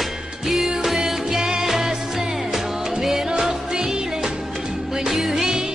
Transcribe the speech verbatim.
You will get a sentimental feeling when you hear